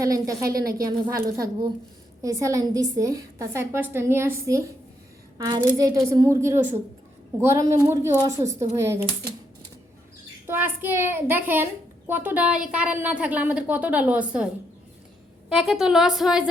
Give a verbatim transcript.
স্যালাইনটা খাইলে নাকি আমি ভালো থাকবো, এই স্যালাইন দিছে, তা চার পাঁচটা নিয়ে আসছি। আর এই যে এটা হচ্ছে মুরগির ওষুধ, গরমে মুরগি অসুস্থ হয়ে গেছে। তো আজকে দেখেন কতটা এই কারেন্ট না থাকলে আমাদের কতটা লস হয়। একে তো লস হয়